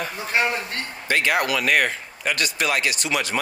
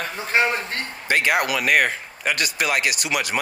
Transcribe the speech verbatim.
No counter like B? They got one there. I just feel like it's too much money.